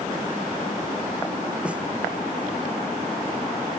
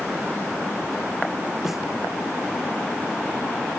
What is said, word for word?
(no speech)